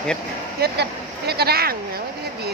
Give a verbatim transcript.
เฮ็ดเฮ็ดกระเฮ็ดกระด้างเนี่ยมันเฮ็ดดี